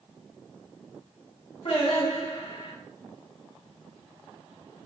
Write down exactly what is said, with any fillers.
(no speech)